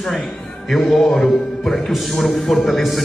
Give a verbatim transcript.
Eu oro para que o Senhor o fortaleça